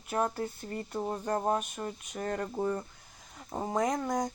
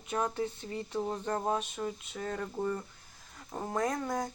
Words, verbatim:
світло за вашою чергою. В мене